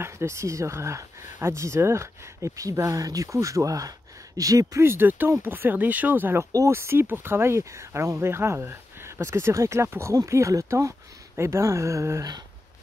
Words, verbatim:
de six heures à dix heures. Et puis ben du coup je dois j'ai plus de temps pour faire des choses, alors aussi pour travailler. Alors on verra, euh, parce que c'est vrai que là pour remplir le temps, eh ben euh,